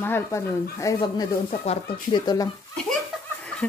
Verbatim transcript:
Mahal pa nun. Ay, wag na doon sa kwarto. Dito lang.